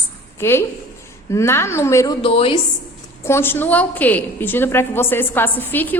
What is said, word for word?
ok? Na número dois, continua o quê? Pedindo para que vocês classifiquem